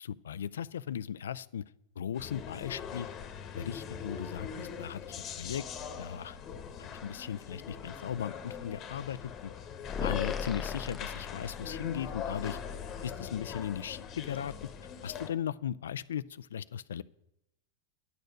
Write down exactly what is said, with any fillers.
Super. Jetzt hast du ja von diesem ersten großen Beispiel berichtet, wo du gesagt hast, da hatte ich 'n Projekt, da habe ich 'n bisschen vielleicht nicht ganz sauber am Anfang gearbeitet und war mir ziemlich sicher, dass ich weiß, wo's hingeht und dadurch ist es 'n bisschen in die Schiefe geraten. Hast du denn noch 'n Beispiel zu vielleicht aus der